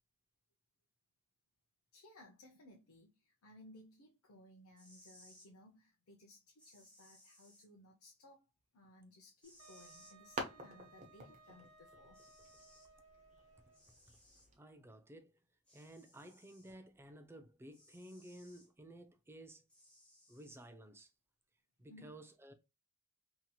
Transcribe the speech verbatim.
Yeah, definitely. I mean, they keep going and, uh, you know, they just teach us that how to not stop and just keep going in the same manner that they have done it before. I got it. And I think that another big thing in in it is resilience, because uh,